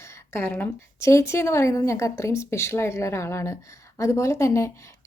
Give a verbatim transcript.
കാരണം ചേച്ചി എന്ന് പറയുന്നത് ഞങ്ങൾക്ക് അത്രയും സ്പെഷ്യലായിട്ടുള്ള ഒരാളാണ്. അതുപോലെ തന്നെ